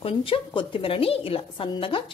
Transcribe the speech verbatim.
కొంచెం కొత్తిమీరని ఇలా సన్నగా